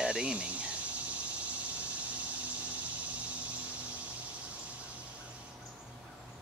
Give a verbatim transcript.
Bad aiming.